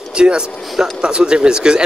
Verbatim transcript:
Do you, that's, that, that's what the difference is, because